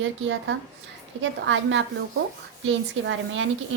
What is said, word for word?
Share किया था। ठीक है, तो आज मैं आप लोगों को प्लेन्स के बारे में यानी कि